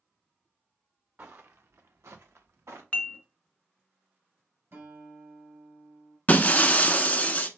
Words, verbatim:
(no speech)